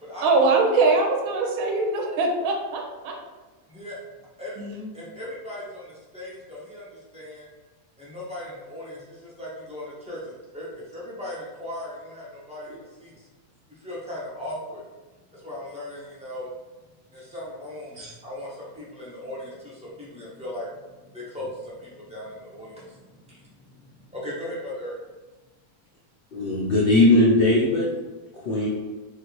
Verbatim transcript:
Oh, okay. I was gonna say you know. Yeah, if, you, if everybody's on the stage, though, he understands, and nobody in the audience, it's just like you go in the church. If, if everybody in the choir and you don't have nobody in the seats, you feel kind of awkward. That's why I'm learning, you know, in some rooms, I want some people in the audience too, so people can feel like they're close to some people down in the audience. Okay, go ahead, Brother Eric. Good evening, David, Queen.